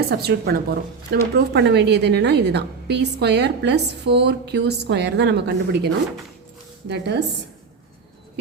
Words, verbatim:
Substitute பண்ண போகிறோம். நம்ம ப்ரூஃப் பண்ண வேண்டியது என்னென்னா இதுதான், B square plus four Q square தான் நம்ம கண்டுபிடிக்கணும். That is